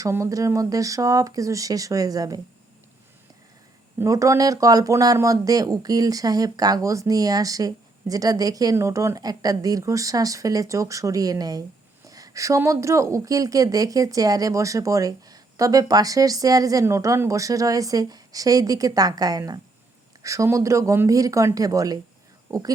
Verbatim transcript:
সমুদ্রের মধ্যে সব কিছু শেষ হয়ে যাবে। নোটনের কল্পনার মধ্যে উকিল সাহেব কাগজ নিয়ে আসে, যেটা দেখে নোটন একটা দীর্ঘশ্বাস ফেলে চোখ সরিয়ে নেয়। সমুদ্র উকিলকে দেখে চেয়ারে বসে পড়ে, তবে পাশের চেয়ারে যে নোটন বসে রয়েছে সেই দিকে তাকায় না। সমুদ্র গম্ভীর কণ্ঠে বলে, উকিল